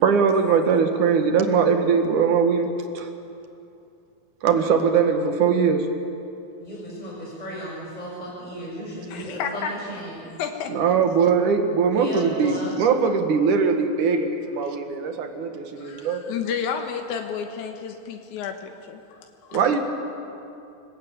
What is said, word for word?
Bro, y'all looking like that is crazy. That's my everyday, uh, my weed. I've been shopping with that nigga for four years. You've been smoking spray on for four fucking years. You should be fucking ashamed. Nah, boy, they, boy, motherfuckers be, motherfuckers be literally begging me for my weed, man. That's how good this shit is, bro. Y'all made that boy change his P T R picture. Why you?